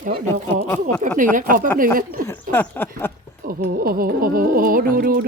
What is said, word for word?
เดี๋ยวเดี๋ยวขอขอแป๊บหนึ่งนะขอแป๊บหนึ่งนะโอ้โหโอ้โหโอ้โหโอ้โหดูดู